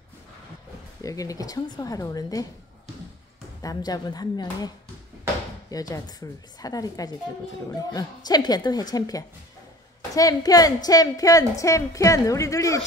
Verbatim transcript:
여기는 이렇게 청소하러 오는데 남자분 한 명에 여자 둘 사다리까지 들고 들어오네. 어, 챔피언 또 해. 챔피언 챔피언 챔피언 챔피언 우리 둘이